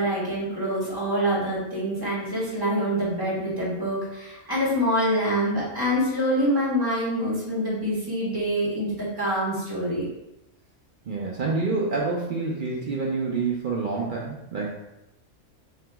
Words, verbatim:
I can close all other things and just lie on the bed with a book and a small lamp, and slowly my mind moves from the busy day into the calm story. Yes, and do you ever feel guilty when you read for a long time? Like,